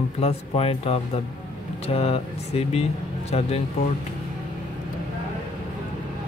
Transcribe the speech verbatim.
Plus point of the C B charging port.